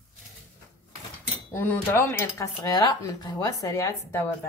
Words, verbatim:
ونوضعو معلقه صغيره من قهوه سريعه الذوبان.